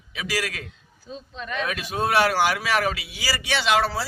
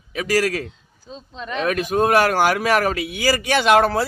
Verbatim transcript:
எப்படி இருக்கு? சூப்பரா. எப்படி சூப்பரா இருக்கும், அருமையா இருக்கும். அப்படி இயற்கையா சாப்பிடும் போது